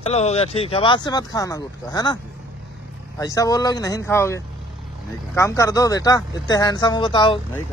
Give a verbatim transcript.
चलो हो गया ठीक है, अब आज से मत खाना गुटखा है ना, ऐसा बोल रहा कि नहीं खाओगे, नहीं काम कर दो बेटा, इतने हैंडसम हो बताओ। नहीं